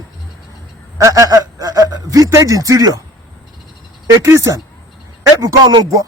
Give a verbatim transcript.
uh, uh, uh, uh, vintage interior. A Christian. Ebuka Onugwo.